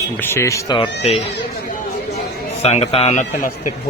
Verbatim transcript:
ਵਿਸ਼ੇਸ਼ ਤੌਰ ਤੇ ਸੰਗਤਾਂ ਨਤਮਸਤਕ